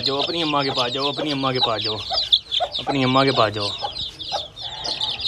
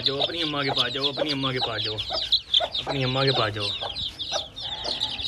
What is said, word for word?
जाओ अपनी अम्मा के पास जाओ, अपनी अम्मा के पास जाओ, अपनी अम्मा के पास जाओ।